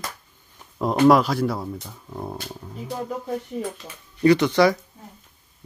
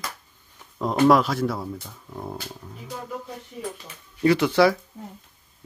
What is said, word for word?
어, 엄마가 가진다고 합니다. 어. 이거 너 것이 없어. 이것도 쌀? 네.